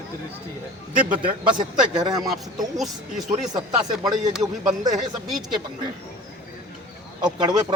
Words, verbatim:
दृष्टि है, दिव्य, बस इतना कह रहे हैं हम आपसे। तो उस ईश्वरीय सत्ता से बड़े ये जो भी बंदे हैं सब बीच के बंदे हैं और कड़वे